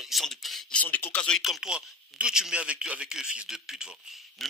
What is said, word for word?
Ils sont, de, ils sont des caucasoïdes comme toi. D'où tu mets avec, avec eux, fils de pute, va.